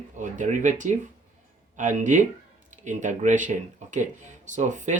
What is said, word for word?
or derivative and the integration. Okay, so first